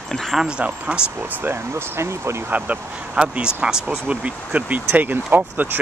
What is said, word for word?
and handed out passports there, and thus anybody who had the had these passports would be could be taken off the train